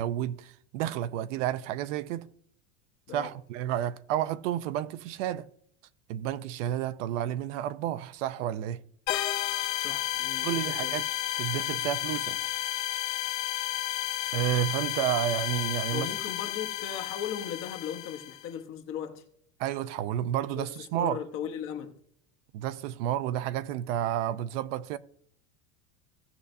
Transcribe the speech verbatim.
يزود دخلك، واكيد عارف حاجه زي كده، صح اه. ولا ايه رايك؟ او احطهم في بنك في شهاده، البنك الشهاده دي هتطلع لي منها ارباح، صح ولا ايه؟ صح. كل دي حاجات تدخل فيها فلوسك. آه، فانت يعني يعني او مثلا. ممكن برضو تحولهم لذهب لو انت مش محتاج الفلوس دلوقتي. ايوه تحولهم برضو، ده استثمار. استثمار طويل الامد. ده استثمار، وده حاجات انت بتظبط فيها.